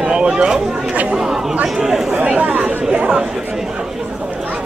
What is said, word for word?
A while ago?